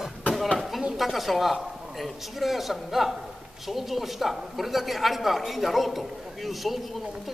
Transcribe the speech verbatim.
だからこの高さは、えー、円谷さんが想像したこれだけあればいいだろうという想像のもと